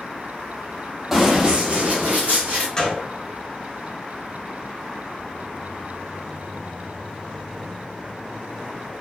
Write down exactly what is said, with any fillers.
(no speech)